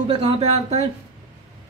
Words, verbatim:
पे कहाँ पे आता है?